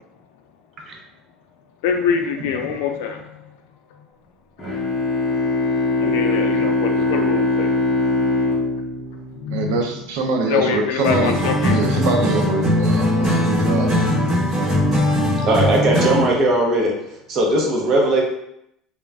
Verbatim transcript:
Let me read it again one more time. And then, uh, you know, what the scripture will say. And that's somebody else. No, somebody, yeah, somebody else. Uh, All right, I got you. I'm right here already. So this was Revelation.